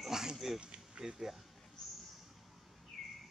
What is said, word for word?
Itu, itu ya.